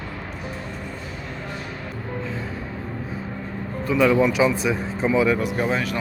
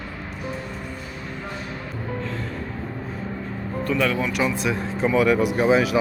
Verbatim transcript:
Tunel łączący komorę rozgałęźną